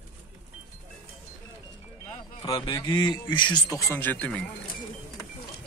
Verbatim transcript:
Probegi uch yuz to'qson yetti ming.